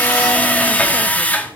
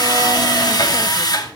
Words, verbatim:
(no speech)